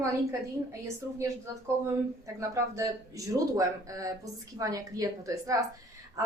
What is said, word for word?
LinkedIn jest również dodatkowym tak naprawdę źródłem pozyskiwania klientów, to jest raz.